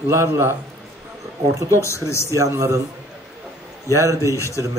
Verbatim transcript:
larla Ortodoks Hristiyanların yer değiştirme